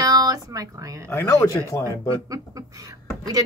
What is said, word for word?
No, it's my client. I know it's your client, but we didn't.